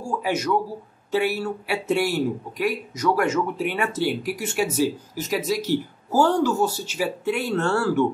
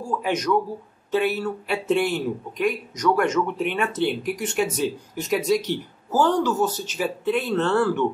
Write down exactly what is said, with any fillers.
Jogo é jogo, treino é treino, ok? Jogo é jogo, treino é treino. O que que isso quer dizer? Isso quer dizer que quando você estiver treinando,